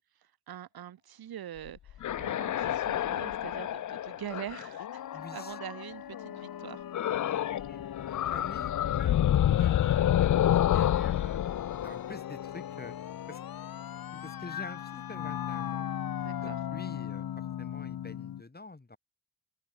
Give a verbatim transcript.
Un un petit, heu, un petit souvenir, c'est-à-dire de de de galère Oui. avant d'arriver à une petite victoire? J'en ai plein de de de petites galères, heu, en plus des trucs, heu, parce parce que j'ai un fils de vingt et un ans, donc D'accord. lui, heu, forcément il baigne dedans, dans